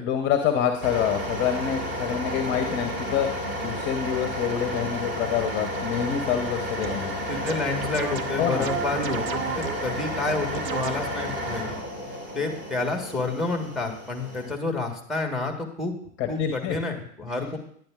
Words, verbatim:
डोंगराचा भाग सगळा सगळ्यांना सगळ्यांना काही माहिती नाही. तिथं दिवसेंदिवस एवढे काही म्हणजे प्रकार होतात, नेहमी चालूच असतं त्याच्यामध्ये. तिथे लँडस्लाईड होते, हो ना. बर्फबारी होते. तिथे कधी काय होतं कोणालाच नाही माहिती. ते त्याला स्वर्ग म्हणतात, पण त्याचा जो रास्ता आहे ना, तो खूप खूप कठीण. कठीण आहे. हर